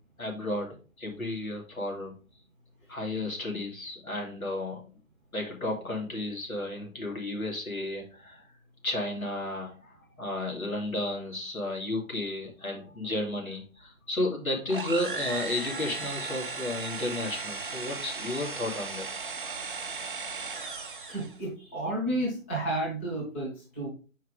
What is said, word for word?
abroad every year for higher studies, and uh, like top countries uh, include U S A, China, uh, London's, uh, U K, and Germany. So that is the uh, educationals of uh, international. So what's your thought on that? It always had the books to